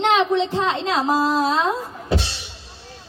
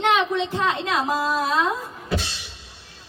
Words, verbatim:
หน้ากูเลยค่ะไอ้หน้ามา